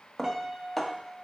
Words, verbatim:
(no speech)